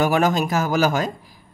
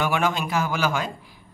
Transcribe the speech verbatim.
গুণক সংখ্যা হ'বলৈ হয়